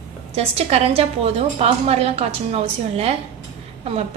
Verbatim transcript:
Just கரைஞ்சா போதும், பாகு மாதிரிலாம் காய்ச்சணும்னு அவசியம் இல்லை. நம்ம